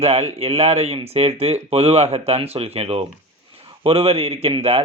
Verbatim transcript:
என்றால் எல்லாரையும் சேர்த்து பொதுவாகத்தான் சொல்கிறோம். ஒருவர் இருக்கின்றார்,